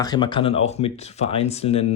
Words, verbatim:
Man kann dann auch mit vereinzelten